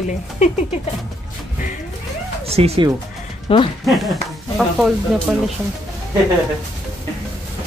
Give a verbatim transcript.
Sisiw. Oh, pa-fold na pala siya.